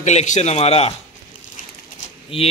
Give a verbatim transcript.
collection हमारा